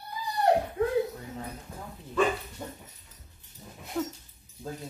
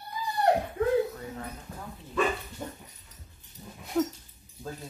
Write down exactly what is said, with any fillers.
Oi, mama, coffee.